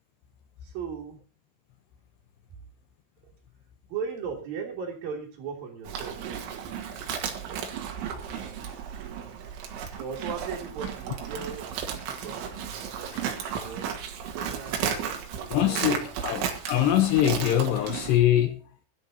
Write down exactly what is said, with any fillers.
So growing up, did anybody tell you to work on yourself? There was probably anybody there or personal I will not say I will not say a girl, but I will say